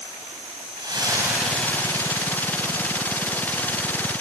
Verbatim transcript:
(no speech)